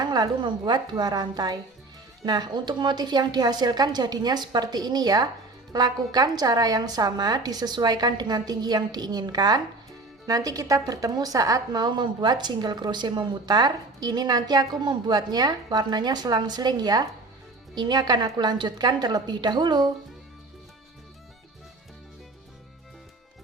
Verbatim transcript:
lalu membuat dua rantai. Nah, untuk motif yang dihasilkan jadinya seperti ini ya. Lakukan cara yang sama, disesuaikan dengan tinggi yang diinginkan. Nanti kita bertemu saat mau membuat single crochet memutar. Ini nanti aku membuatnya warnanya selang-seling ya. Ini akan aku lanjutkan terlebih dahulu.